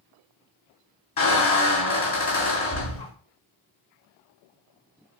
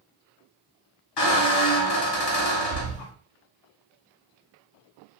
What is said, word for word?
(no speech)